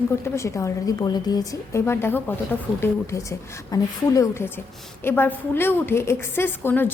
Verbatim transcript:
করতে হবে সেটা অলরেডি বলে দিয়েছি। এবার দেখো কতটা ফুটে উঠেছে, মানে ফুলে উঠেছে। এবার ফুলে উঠে এক্সেস কোনো